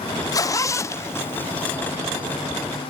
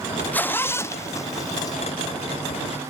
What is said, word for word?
(no speech)